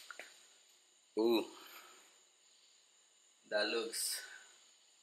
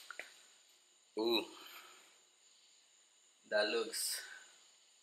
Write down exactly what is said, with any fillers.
Ooh, that looks